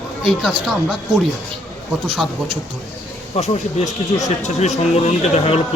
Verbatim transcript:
এই কাজটা আমরা করি আর কি গত সাত বছর ধরে। পাশাপাশি বেশ কিছু স্বেচ্ছাসেবী সংগঠনকে দেখা গেল